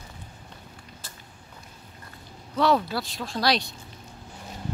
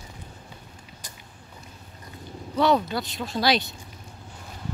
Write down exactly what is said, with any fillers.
Wow, dat is toch nice.